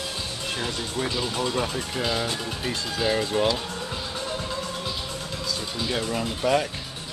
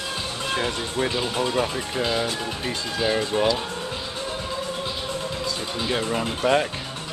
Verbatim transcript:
She has these weird little holographic uh, little pieces there as well. Let's see if we can get around the back.